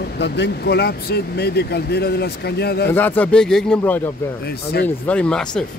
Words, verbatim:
That then collapsed, made the Caldera de las Cañadas. And that's a big ignimbrite up there. Exactly. I mean, it's very massive.